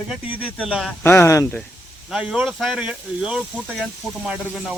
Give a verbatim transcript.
ಗಟ್ಟಿ ಇದೈತಿಲ್ಲ ಹಾ ಹಾನ್ರಿ ನಾವ್ ಏಳು ಸಾವಿರ ಏಳು ಫೂಟ್ ಎಂಟು ಫೂಟ್ ಮಾಡಿರ್ವಿ ನಾವು